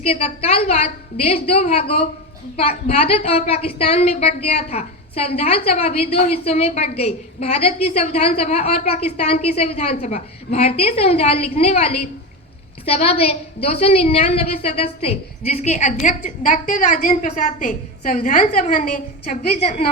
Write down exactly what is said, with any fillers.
के तत्काल बाद देश दो भागों भारत और पाकिस्तान में बंट गया था। संविधान सभा भी दो हिस्सों में बंट गई, भारत की संविधान सभा और पाकिस्तान की संविधान सभा। भारतीय संविधान लिखने वाली सभा में दो सौ निन्यानवे सदस्य थे, जिसके अध्यक्ष डॉक्टर राजेंद्र प्रसाद थे। संविधान सभा ने छब्बीस